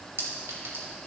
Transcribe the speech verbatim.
(no speech)